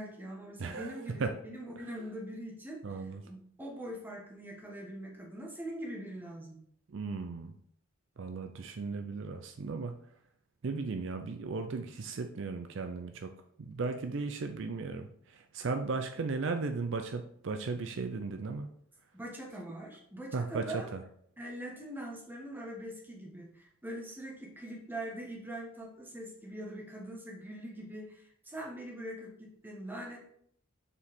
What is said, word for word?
belki ama mesela benim gibi, benim boylarımda biri için Anladım. o boy farkını yakalayabilmek adına senin gibi biri lazım. Hmm. Vallahi düşünülebilir aslında ama ne bileyim ya bir orada hissetmiyorum kendimi çok. Belki değişir bilmiyorum. Sen başka neler dedin? Baça, baça bir şey dedin ama. Bachata var. Ha, Bachata da bachata. e, Latin danslarının arabeski gibi. Böyle sürekli kliplerde İbrahim Tatlıses gibi ya da bir kadınsa Güllü gibi sen beni bırakıp gittin lanet